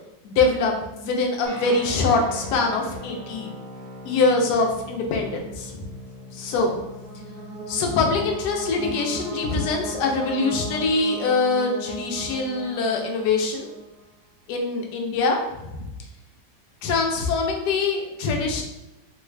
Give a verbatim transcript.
developed within a very short span of eighty years of independence. So, so public interest litigation represents a revolutionary uh, judicial uh, innovation in India, transforming the tradition